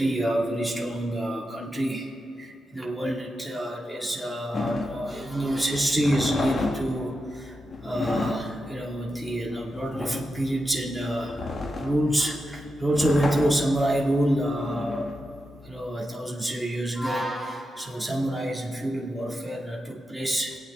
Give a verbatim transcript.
a very strong uh, country in the world. It uh, is, uh, you know, even though its history is related to, uh, you know, the uh, a lot of different periods and uh, rules. It also went through a samurai rule, uh, you know, a thousand years ago. So samurais and feudal warfare uh, took place.